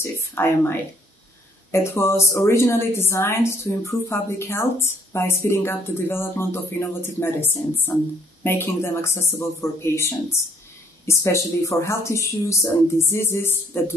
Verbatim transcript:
I M I. It was originally designed to improve public health by speeding up the development of innovative medicines and making them accessible for patients, especially for health issues and diseases that do